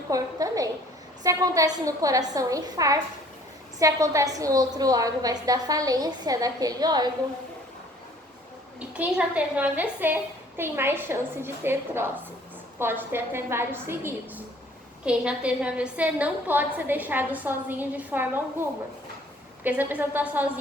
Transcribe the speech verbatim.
corpo também. Se acontece no coração, é infarto. Se acontece em outro órgão, vai se dar falência daquele órgão. E quem já teve um A V C tem mais chance de ter próstatas. Pode ter até vários seguidos. Quem já teve A V C não pode ser deixado sozinho de forma alguma. Porque se a pessoa está sozinha,